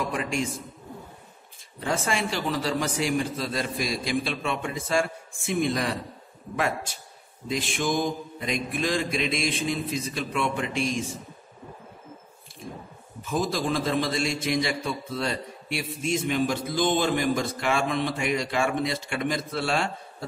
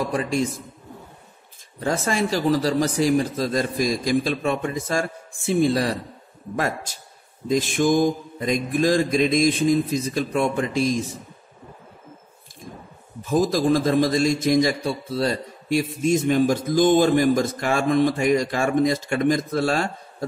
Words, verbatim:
properties. ರಾಸಾಯನಿಕ ಗುಣಧರ್ಮ same ಇರ್ತದೆ, chemical properties are similar, but they show regular gradation in physical properties. ಭೌತ ಗುಣಧರ್ಮದಲ್ಲಿ change ಆಗ್ತಾ ಹೋಗ್ತದೆ. If these members lower members carbon ಮತ್ತು carbon ಎಷ್ಟು ಕಡಿಮೆ ಇರ್ತದಲ್ಲ